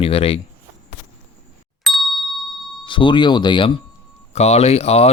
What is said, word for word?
வரை. சூரிய உதயம் காலை ஆறு